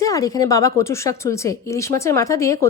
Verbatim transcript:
আর এখানে বাবা কচুর শাক ছুলছে। ইলিশ মাছের মাথা দিয়ে